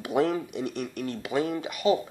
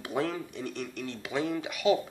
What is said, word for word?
blamed and, and, and he blamed Hulk.